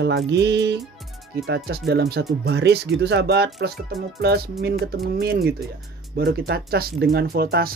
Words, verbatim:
lagi kita cas dalam satu baris gitu sahabat, plus ketemu plus, min ketemu min gitu ya, baru kita cas dengan voltase